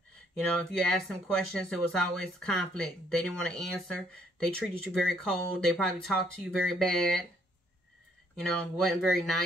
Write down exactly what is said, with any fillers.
You know, if you asked them questions, there was always conflict. They didn't want to answer. They treated you very cold. They probably talked to you very bad. You know, wasn't very nice.